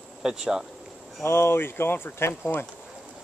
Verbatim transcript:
Headshot. Oh, he's going for ten point.